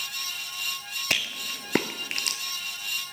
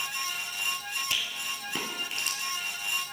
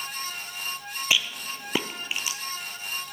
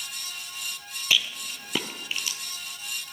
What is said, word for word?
(no speech)